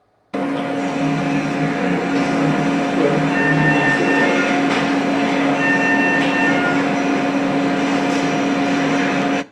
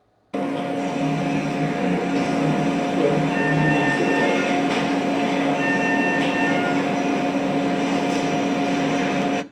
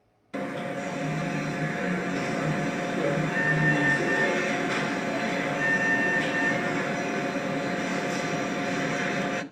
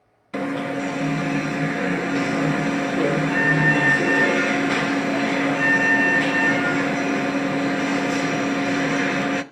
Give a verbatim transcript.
(no speech)